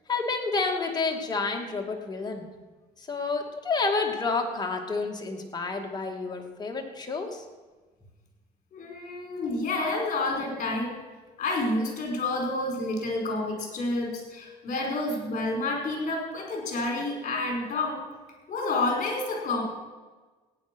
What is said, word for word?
helping them with a giant robot villain. So, did you ever draw cartoons inspired by your favorite shows? Mm, yes, all the time. I used to draw those little comic strips where those Velma teamed up with Jerry and Tom was always the